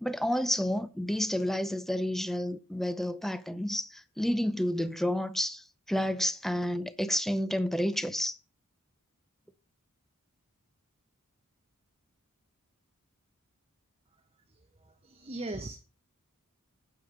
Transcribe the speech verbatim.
but also destabilizes the regional weather patterns, leading to the droughts, floods, and extreme temperatures. Yes,